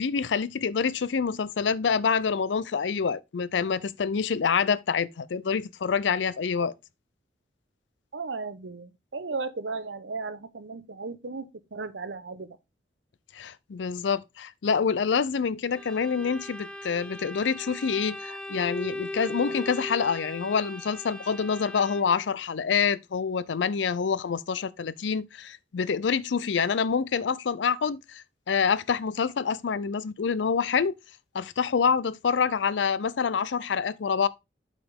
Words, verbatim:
دي بيخليكي تقدري تشوفي المسلسلات بقى بعد رمضان في اي وقت، ما ت- ما تستنيش الاعاده بتاعتها، تقدري تتفرجي عليها في اي وقت. اه عادي، اي وقت بقى يعني، ايه على حسب ما انت عايزه تتفرج على عادي بقى. بالظبط. لا، والألذ من كده كمان ان انت بت... بتقدري تشوفي ايه، يعني كذا، ممكن كذا حلقة. يعني هو المسلسل بغض النظر بقى هو عشر حلقات، هو تمانية، هو خمستاشر، تلاتين، بتقدري تشوفي. يعني انا ممكن اصلا اقعد آه، افتح مسلسل، اسمع ان الناس بتقول ان هو حلو، افتحه واقعد اتفرج على مثلا عشر حلقات ورا بعض.